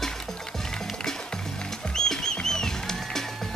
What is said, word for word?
(no speech)